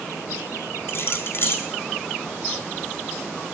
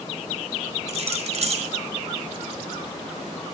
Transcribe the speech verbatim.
(no speech)